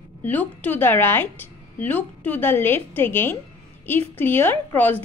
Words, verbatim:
look to the right, look to the left again. If clear, cross